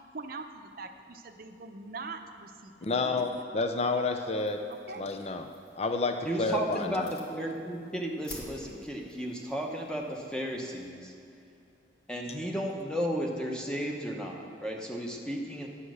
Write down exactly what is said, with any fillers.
point out to the fact that you said they will not receive. No, that's not what I said. Like, no. I would like to he clarify. He was talking about that. the Pharisees. Kitty, listen, listen, Kitty. He was talking about the Pharisees. And he don't know if they're saved or not, right? So he's speaking